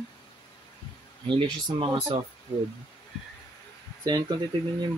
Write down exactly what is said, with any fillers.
Mahilig siya sa mga soft food. So, yun, kung titignan niyo yung